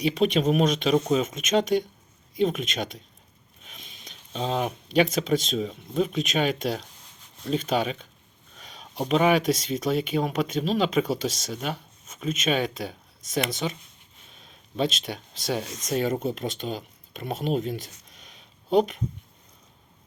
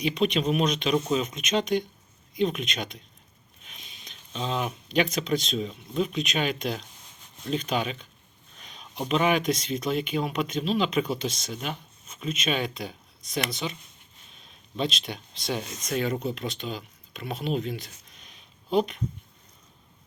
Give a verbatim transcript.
І потім ви можете рукою включати і виключати. Як це працює? Ви включаєте ліхтарик, обираєте світло, яке вам потрібно. Ну, наприклад, ось це, да? Включаєте сенсор. Бачите? Все, це я рукою просто промахнув, він оп.